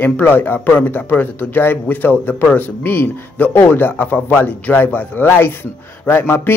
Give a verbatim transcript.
employ or permit a person to drive without the person being the holder of a valid driver's license. Right, my people?